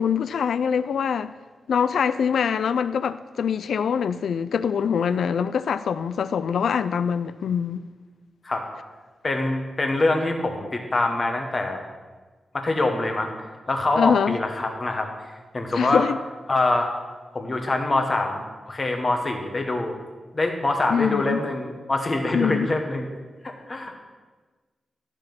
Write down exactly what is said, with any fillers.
คุณผู้ชายกันเลย เพราะว่าน้องชายซื้อมา แล้วมันก็แบบจะมี shelf หนังสือการ์ตูนของมันน่ะ แล้วมันก็สะสม สะสม เราก็อ่านตามมันน่ะ อืม ครับ เป็น เป็นเรื่องที่ผมติดตามมาตั้งแต่มัธยมเลยมั้ง แล้วเขาออกอะฮะ ปีละครั้งนะครับ อย่างสมมุติว่า เอ่อ ผมอยู่ชั้น ม. สาม โอเค ม. สี่ ได้ดู ได้ ม. สาม อืได้ดูเล่มหม นึ่ง ม. สี่ ได้อืดูอีกเล่มม หนึ่ง